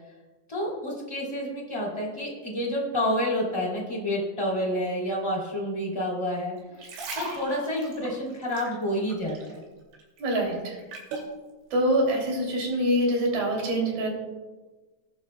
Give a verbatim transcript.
तो उस केसेस में क्या होता है कि ये जो टॉवेल होता है ना, कि वेट टॉवेल है या वॉशरूम भीगा हुआ है, तो थोड़ा-सा इंप्रेशन खराब हो ही जाता है। राइट। तो ऐसी सिचुएशन में यही है, जैसे टॉवल चेंज कर